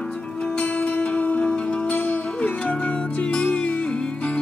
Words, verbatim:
(no speech)